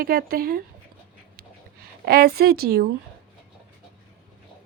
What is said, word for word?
कहते हैं ऐसे जीव